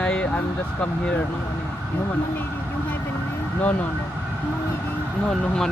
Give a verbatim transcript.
I I'm just come here. No money. No money. No, no, no. No, no money.